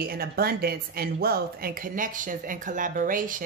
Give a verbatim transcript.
and abundance and wealth and connections and collaboration.